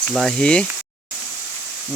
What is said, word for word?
Slahi